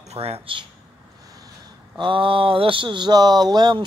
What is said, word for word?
prints. Uh, this is uh, Lim's